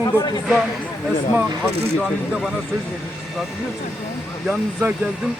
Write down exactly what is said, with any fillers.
on dokuzda Esma Hatun Camii'nde bana söz vermiştiniz, hatırlıyorsunuz. Yanınıza geldim,